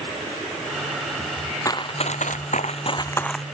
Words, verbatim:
(no speech)